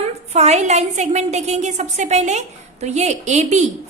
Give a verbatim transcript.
हम five line segment देखेंगे सबसे पहले। तो ये ए बी